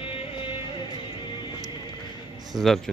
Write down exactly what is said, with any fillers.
Sizlar uchun